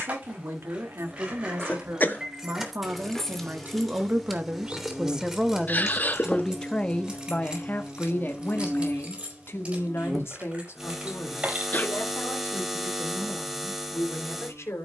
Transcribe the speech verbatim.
second winter after the massacre, my father and my two older brothers, with several others, were betrayed by a half-breed at Winnipeg to the United States Artillery. We left our troops in the morning. We were never sure